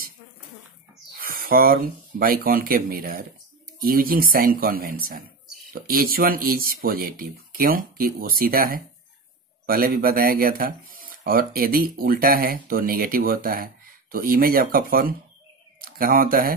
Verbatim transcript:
formed bicconcave mirror using sign convention, तो H one is positive, क्यों कि वो सीधा है, पहले भी बताया गया था, और यदि उल्टा है तो नेगेटिव होता है। तो इमेज आपका फॉर्म कहाँ होता है,